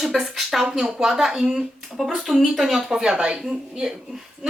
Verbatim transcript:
się bezkształtnie układa i po prostu mi to nie odpowiada.